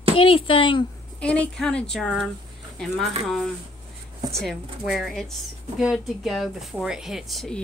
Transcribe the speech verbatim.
anything, any kind of germ in my home to where it's good to go before it hits you.